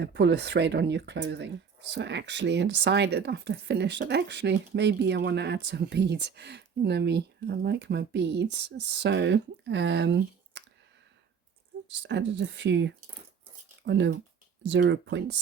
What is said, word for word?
pull a thread on your clothing. So actually I decided after I finished that actually maybe I want to add some beads. You know me, I like my beads. So um, I just added a few on a zero point